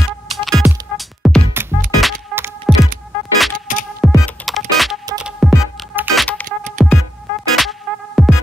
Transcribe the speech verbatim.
(no speech)